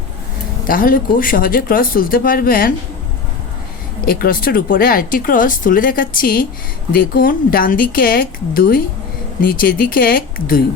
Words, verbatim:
তাহলে খুব সহজে ক্রস তুলতে পারবেন। এই ক্রসটার উপরে আরেকটি ক্রস তুলে দেখাচ্ছি। দেখুন, ডান দিকে এক দুই, নিচের দিকে এক দুই।